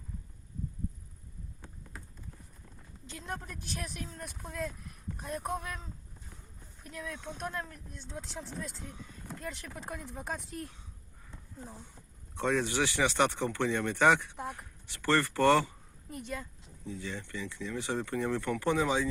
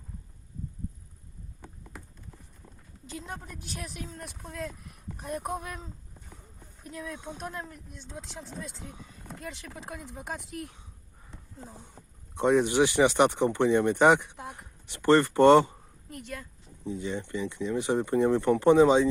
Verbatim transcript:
Dzień dobry, dzisiaj jesteśmy na spływie kajakowym. Płyniemy pontonem, jest dwa tysiące dwudziesty pierwszy, pod koniec wakacji. No. Koniec września statką płyniemy, tak? Tak. Spływ po? Nidzie. Nidzie, pięknie. My sobie płyniemy pomponem, ale